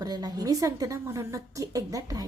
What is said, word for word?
वापरलेला आहे. मी सांगते ना, म्हणून नक्की एकदा ट्राय